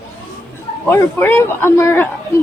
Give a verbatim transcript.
ওর উপরে আমার